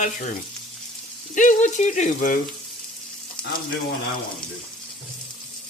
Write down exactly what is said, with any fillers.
mushroom. Do what you do, boo. I'm doing what I want to do.